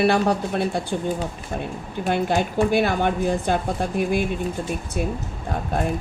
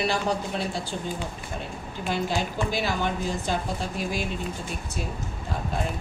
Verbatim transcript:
নাম ভাবতে পারেন, তার ছবিও ভাবতে পারেন। ডিভাইন গাইড করবেন। আমার ভিউয়ার্স যার কথা ভেবে রিডিংটা দেখছেন তার কারেন্ট